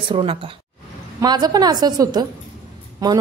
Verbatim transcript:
विसरू नका. माझं पण असंच होतं.